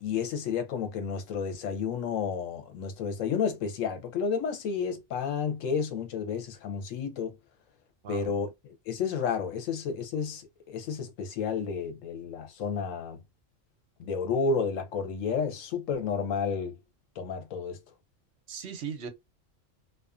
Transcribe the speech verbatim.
y ese sería como que nuestro desayuno, nuestro desayuno especial, porque lo demás sí es pan, queso, muchas veces jamoncito, Wow. pero ese es raro, ese es, ese es, ese es especial de, de la zona de Oruro, de la cordillera, es súper normal tomar todo esto. Sí, sí, yo